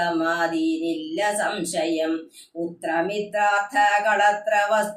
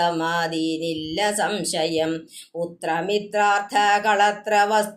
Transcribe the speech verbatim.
മാതീനില്ല സംശയം. പുത്രമിത്രാർത്ഥ കളത്ര വസ്തു